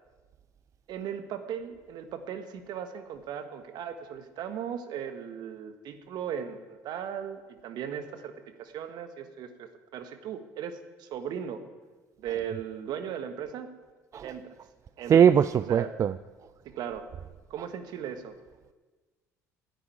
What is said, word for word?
En el papel, en el papel sí te vas a encontrar con que, ah, te solicitamos el título en tal y también estas certificaciones y esto y esto y esto. Pero si tú eres sobrino del dueño de la empresa, entras. entras. Sí, por supuesto. O sea, sí, claro. ¿Cómo es en Chile eso?